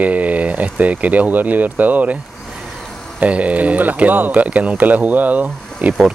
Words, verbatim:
que este, quería jugar Libertadores, eh, que, nunca la que, nunca, que nunca la he jugado y por